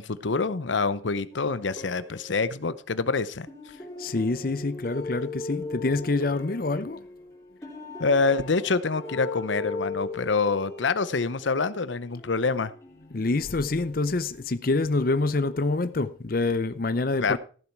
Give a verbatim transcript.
futuro a un jueguito, ya sea de P C, Xbox, ¿qué te parece? Sí, sí, sí, claro, claro que sí. ¿Te tienes que ir ya a dormir o algo? Eh, de hecho, tengo que ir a comer, hermano, pero claro, seguimos hablando, no hay ningún problema. Listo, sí, entonces si quieres nos vemos en otro momento. Ya, mañana de por- Claro.